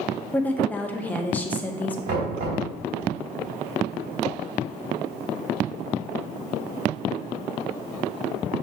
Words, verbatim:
Rebecca bowed her head as she said these words.